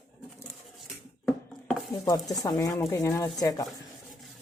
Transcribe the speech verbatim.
കുറച്ച് സമയം നമുക്കിങ്ങനെ വെച്ചേക്കാം.